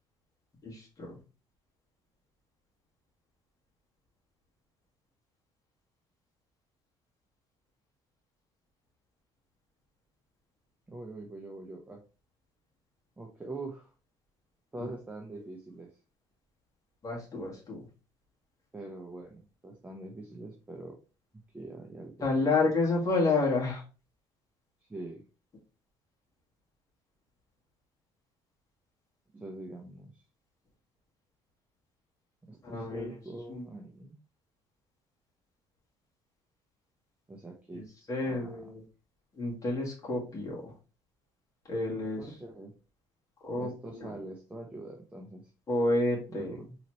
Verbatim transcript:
Listo. Uy, uy, voy yo, voy yo. Ah, ok, uff, todas están difíciles. Vas tú, vas tú. Pero bueno, todas están difíciles, pero aquí hay algo. Tan larga esa palabra. Sí. Entonces, digamos. A ver, eso es ahí. Pues aquí está. Un telescopio. Telescopio. Esto sale, esto ayuda, entonces. Cohete.